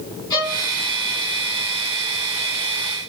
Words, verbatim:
(no speech)